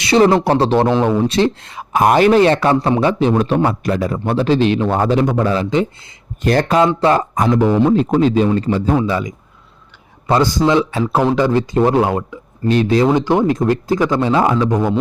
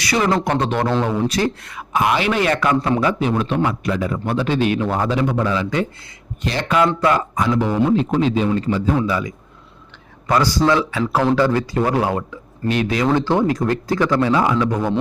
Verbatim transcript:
శిష్యులను కొంత దూరంలో ఉంచి ఆయన ఏకాంతంగా దేవునితో మాట్లాడారు. మొదటిది, నువ్వు ఆదరింపబడాలంటే ఏకాంత అనుభవము నీకు నీ దేవునికి మధ్య ఉండాలి. Personal encounter with your lord. నీ దేవునితో నీకు వ్యక్తిగతమైన అనుభవము